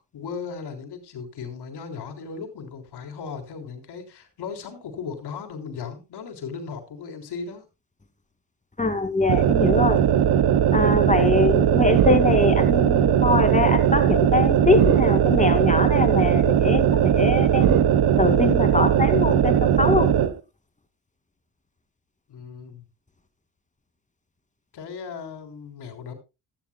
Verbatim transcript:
quơ hay là những cái sự kiện mà nho nhỏ thì đôi lúc mình còn phải hò theo những cái lối sống của khu vực đó để mình dẫn. Đó là sự linh hoạt của người em xê đó. À, dạ, hiểu rồi. À, vậy người em xê thì anh ngoài ra anh có những cái tip nào, cái mẹo nhỏ nào mà để có thể em tự tin và tỏ sáng hơn trên sân khấu không? Ừm, cái uh, mẹo đó